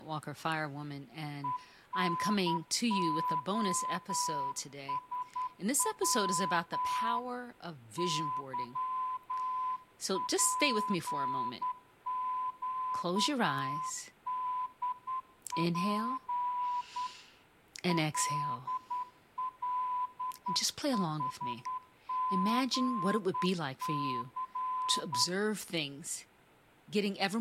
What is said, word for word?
Walker Firewoman, and I'm coming to you with a bonus episode today. And this episode is about the power of vision boarding. So just stay with me for a moment. Close your eyes. Inhale and exhale. And just play along with me. Imagine what it would be like for you to observe things getting ever